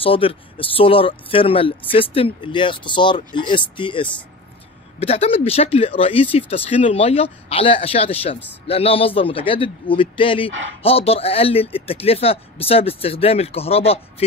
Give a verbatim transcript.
مصادر السولار ثيرمال سيستم اللي هي اختصار الاس تي اس. بتعتمد بشكل رئيسي في تسخين الميه على اشعه الشمس لانها مصدر متجدد، وبالتالي هقدر اقلل التكلفه بسبب استخدام الكهرباء في